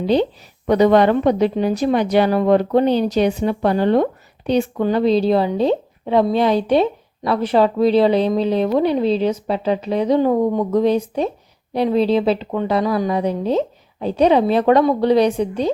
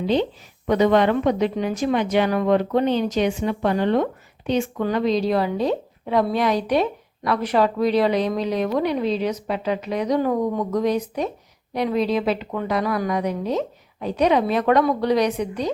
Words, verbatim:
అండి. బుధవారం పొద్దుటి నుంచి మధ్యాహ్నం వరకు నేను చేసిన పనులు తీసుకున్న వీడియో అండి. రమ్య అయితే నాకు షార్ట్ వీడియోలు ఏమీ లేవు, నేను వీడియోస్ పెట్టట్లేదు, నువ్వు ముగ్గు వేస్తే నేను వీడియో పెట్టుకుంటాను అన్నదండి. అయితే రమ్య కూడా ముగ్గులు వేసిద్ది.